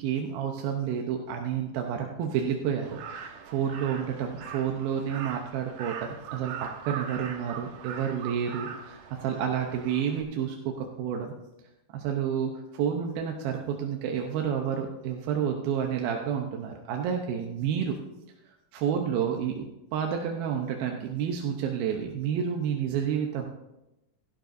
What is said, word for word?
ఏం అవసరం లేదు అనేంత వరకు వెళ్ళిపోయారు. ఫోన్‌లో ఉండటం, ఫోన్‌లోనే మాట్లాడుకోవటం, అసలు పక్కన ఎవరున్నారు, ఎవరు లేరు, అసలు అలాంటివేమి చూసుకోకపోవడం. అసలు ఫోన్ ఉంటే నాకు సరిపోతుంది. ఇంక ఎవ్వరు అవ్వరు, ఎవ్వరు వద్దు అనేలాగా ఉంటున్నారు. అలాగే మీరు ఫోన్‌లో ఈ ఉత్పాదకంగా ఉండటానికి మీ సూచనలేవి? మీరు మీ నిజ జీవితం